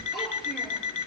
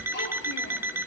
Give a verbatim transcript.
Thank you.